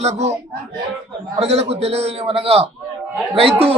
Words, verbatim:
ప్రజలకు తెలియనివనగా రైతు